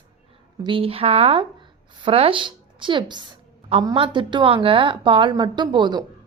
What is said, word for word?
We have fresh chips. அம்மா திட்டுவாங்க, பால் மட்டும் போதும்.